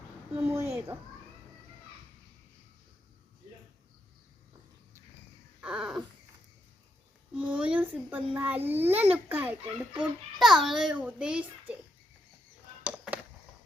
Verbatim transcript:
Ano muna ito? മോലൂസ് ഇപ്പം നല്ല ലുക്കായിട്ടുണ്ട്. പൊട്ടാണ് ഉദ്ദേശിച്ചത്.